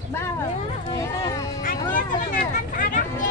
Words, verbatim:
Bawah. Akhirnya kemenangan sekarang.